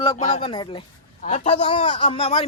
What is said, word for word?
blog બનાવવાના એટલે અથવા તો અમારી